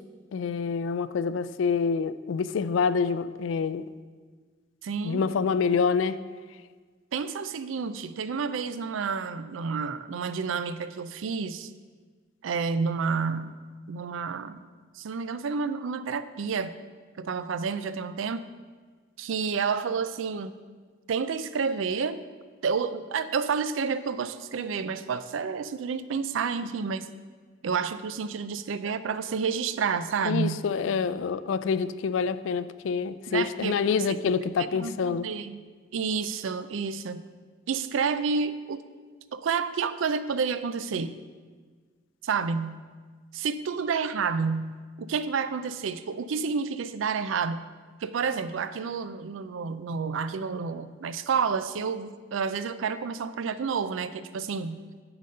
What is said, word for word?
é uma coisa para ser observada de, é, de uma forma melhor, né? Pensa o seguinte, teve uma vez numa, numa, numa dinâmica que eu fiz, é, numa, numa, se não me engano, foi numa, numa terapia que eu estava fazendo já tem um tempo, que ela falou assim, tenta escrever, eu, eu falo escrever porque eu gosto de escrever, mas pode ser simplesmente pensar, enfim, mas eu acho que o sentido de escrever é para você registrar, sabe? Isso, eu, eu acredito que vale a pena, porque você né? externaliza porque aquilo que está pensando. Isso, isso. Escreve o, qual é a pior coisa que poderia acontecer, sabe? Se tudo der errado, o que é que vai acontecer? Tipo, o que significa se dar errado? Porque, por exemplo, aqui, no, no, no, no, aqui no, no, na escola, se eu, às vezes eu quero começar um projeto novo, né? Que é tipo assim,